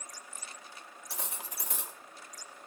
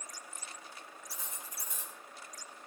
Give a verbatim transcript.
(no speech)